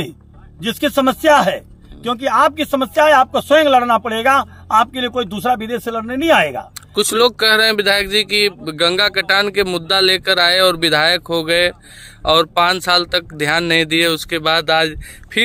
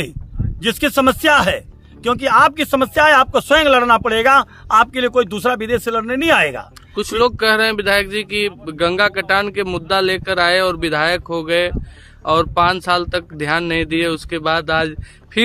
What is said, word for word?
जिसकी समस्या है, क्योंकि आपकी समस्या है, आपको स्वयं लड़ना पड़ेगा, आपके लिए कोई दूसरा विदेश से लड़ने नहीं आएगा। कुछ लोग कह रहे हैं विधायक जी कि गंगा कटान के मुद्दा लेकर आए और विधायक हो गए और पाँच साल तक ध्यान नहीं दिए, उसके बाद आज फिर